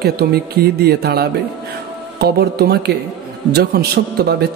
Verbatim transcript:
তুমি কি দিয়ে তাড়াবে? কবর তোমাকে যখন শক্তভাবে